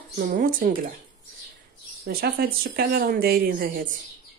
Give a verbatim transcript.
ماما تنقلع. مش عارفه هاد الشبكه على راهم دايرينها هادي.